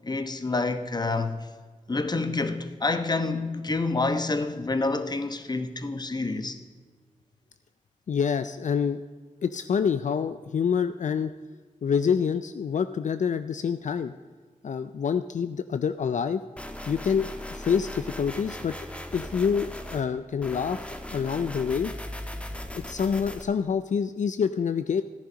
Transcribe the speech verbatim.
It's like a little gift I can give myself whenever things feel too serious. Yes, and it's funny how humor and resilience work together at the same time. Uh, one keep the other alive. You can face difficulties, but if you uh, can laugh along the way, it some, somehow feels easier to navigate.